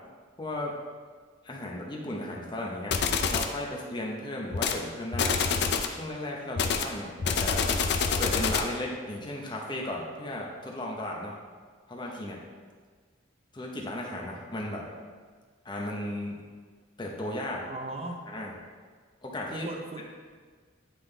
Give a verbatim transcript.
พวกอาหารแบบญี่ปุ่นอาหารฝรั่งอย่างเงี้ยเราค่อยไปเรียนเพิ่มหรือว่าเสริมเพิ่มได้ช่วงแรกๆที่เราทำเนี่ยเปิดเป็นร้านเล็กๆอย่างเช่นคาเฟ่ก่อนเพื่อทดลองตลาดเนาะเพราะบางทีเนี่ยธุรกิจร้านอาหารนะมันแบบอ่ามันเติบโตยากอ๋ออ่าโอกาสที่